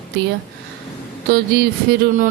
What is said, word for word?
सकती है। तो जी फिर उन्होंने